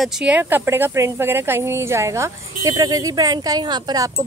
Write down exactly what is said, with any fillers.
अच्छी है, कपड़े का प्रिंट वगैरह कहीं नहीं जाएगा। ये प्रकृति ब्रांड का यहाँ पर आपको